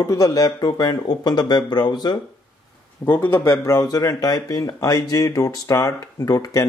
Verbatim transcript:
Go to the laptop and open the web browser. Go to the web browser and type in i j dot start dot canvas.